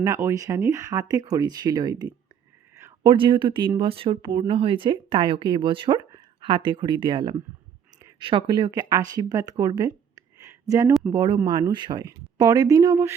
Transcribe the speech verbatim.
না ঐশানীর হাতে খড়ি ছিল এই দিন। ওর যেহেতু তিন বছর পূর্ণ হয়েছে তাই ওকে এবছর হাতে খড়ি দেওয়ালাম। সকলে ওকে আশীর্বাদ করবেন যেন বড় মানুষ হয়। পরের দিন অবশ্য